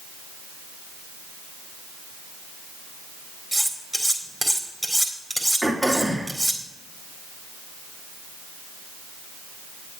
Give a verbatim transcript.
(no speech)